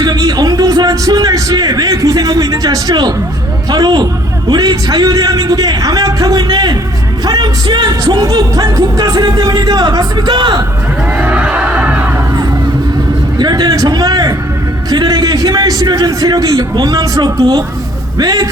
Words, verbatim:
지금 이 엄동설한 추운 날씨에 왜 고생하고 있는지 아시죠? 바로 우리 자유대한민국에 암약하고 있는 화력치한 종북한 국가 세력 때문입니다. 맞습니까? 이럴 때는 정말 그들에게 힘을 실어준 세력이 원망스럽고 왜